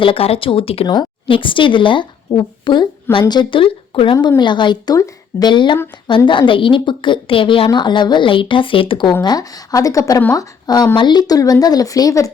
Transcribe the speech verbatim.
இதில் கரைச்சி ஊற்றிக்கணும். நெக்ஸ்ட் இதில் உப்பு, மஞ்சத்தூள், குழம்பு மிளகாய்த்தூள், வெல்லம் வந்து அந்த இனிப்புக்கு தேவையான அளவு லைட்டாக சேர்த்துக்கோங்க. அதுக்கப்புறமா மல்லித்தூள் வந்து அதில் ஃப்ளேவர்